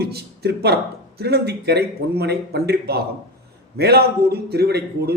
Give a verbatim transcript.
Thirparappu, Thirunandikarai, Ponmanai, Panripagam, Melangode, திருவிடைக்கூடு,